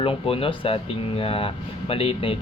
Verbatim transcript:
tulong po no sa ating uh, maliit na